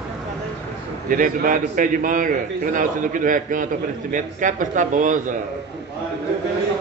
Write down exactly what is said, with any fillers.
Direito do mar do Pé de Manga, Canal Sinuque do Recanto, oferecimento Capas Tabosa.